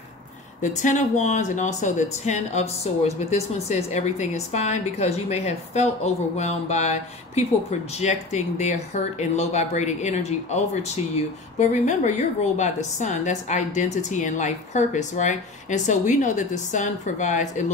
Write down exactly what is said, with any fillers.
The Ten of Wands and also the Ten of Swords. But this one says everything is fine because you may have felt overwhelmed by people projecting their hurt and low vibrating energy over to you. But remember, you're ruled by the sun. That's identity and life purpose, right? And so we know that the sun provides illumination